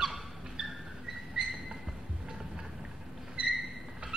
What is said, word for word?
(no speech)